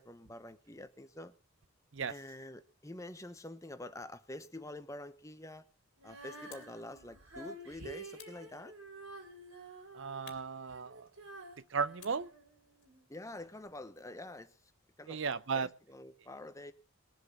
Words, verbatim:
from Barranquilla, I think so. Yes. And he mentioned something about a, a festival in Barranquilla, a festival that lasts like two, three days, something like that. Uh, the carnival. Yeah, the carnival. Uh, yeah, it's kind of like Yeah, a but festival, parade.